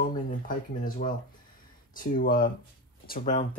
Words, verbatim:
and pikemen as well to uh, to round